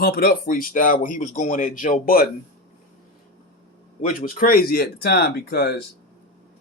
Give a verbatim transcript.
Pump It Up freestyle where he was going at Joe Budden, which was crazy at the time because